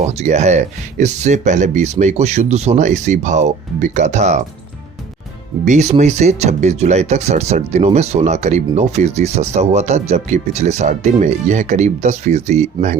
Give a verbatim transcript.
पहुंच गया है। इससे पहले बीस मई को शुद्ध सोना इसी भाव बिका था। बीस मई से छब्बीस जुलाई तक सड़सठ दिनों में सोना करीब नौ फीसदी सस्ता हुआ था, जबकि पिछले साठ दिन में यह करीब दस फीसदी महंगा